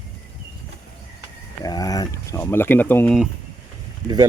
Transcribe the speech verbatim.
Yan. So, malaki na tong development.